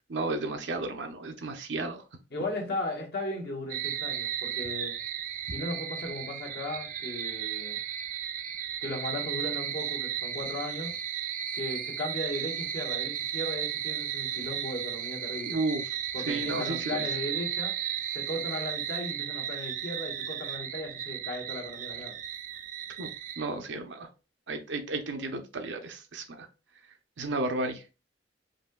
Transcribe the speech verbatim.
No, es demasiado, hermano, es demasiado. Igual está, está bien que dure seis años, porque si no, después pasa como pasa acá, que, que los mandatos duran tan poco, que son cuatro años, que se cambia de derecha a izquierda, derecha a izquierda, derecha a izquierda, es un quilombo de economía terrible. Uf, Porque sí, no, empiezan sí, los sí, planes de derecha, se cortan a la mitad y empiezan los planes de izquierda, y se cortan a la mitad y así se cae toda la economía a la mierda. no, sí, hermano. Ahí, ahí, ahí te entiendo totalidad, es, es una, es una barbarie.